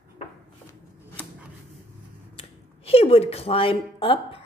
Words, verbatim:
He would climb up